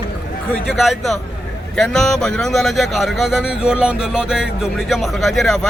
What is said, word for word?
खंयचे कांयच ना. केन्ना बजरंग दलाच्या कार्यकर्त्यांनी जोर लावन धरलो ते जमनीच्या मालकाचेर एफ आय